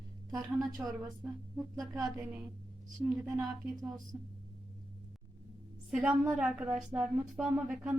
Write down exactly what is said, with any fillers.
Tarhana çorbası. Mutlaka deneyin. Şimdiden afiyet olsun. Selamlar arkadaşlar. Mutfağıma ve kanalıma